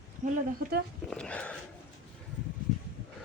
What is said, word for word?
বলো দেখো তো